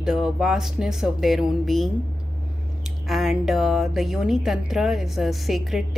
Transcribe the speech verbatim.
the vastness of their own being. And uh, the Yoni Tantra is a sacred